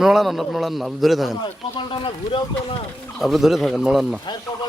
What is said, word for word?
নড়ান না, নড়ান না, আপনি ধরে থাকেন, আপনি ধরে থাকেন, নড়ান না।